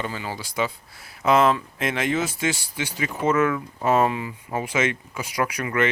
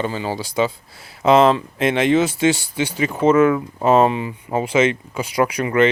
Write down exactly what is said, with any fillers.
and all the stuff. Um, and I use this this three quarter um, I would say construction grade